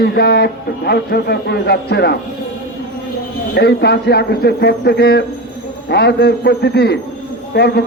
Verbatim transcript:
ভারত সরকার করে যাচ্ছে না। এই পাঁচই আগস্টের পর থেকে ভারতের প্রতিটি কর্ম